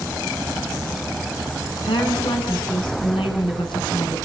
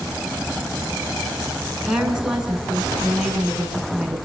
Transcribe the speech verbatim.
Air flight is